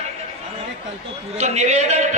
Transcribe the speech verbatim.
तो निवेदन